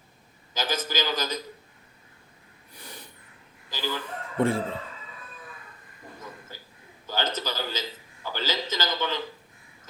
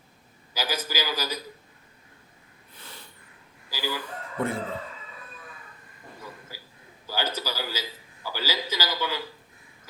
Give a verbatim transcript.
யாருக்காச்சும் புரியாம இருக்காது? புரியுது. அடுத்து பாருங்க லென்த். அப்ப லென்த் நாங்க பண்ணணும்